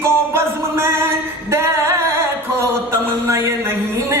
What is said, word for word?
को बज़्म में देखो तमन्ना ये नहीं